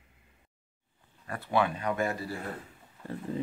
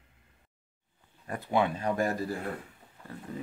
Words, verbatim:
That's one. How bad did it hurt?